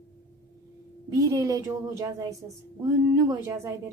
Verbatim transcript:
бир эле жолу жасайсыз, күнүгө жасай бересиз.